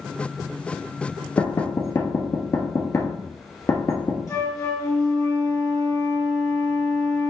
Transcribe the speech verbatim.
(no speech)